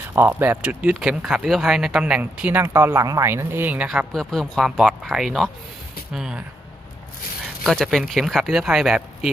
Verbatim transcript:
ออกแบบจุดยึดเข็มขัดนิรภัยในตำแหน่งที่นั่งตอนหลังใหม่นั่นเองนะครับเพื่อเพิ่มความปลอดภัยเนาะก็จะเป็นเข็มขัดนิรภัยแบบ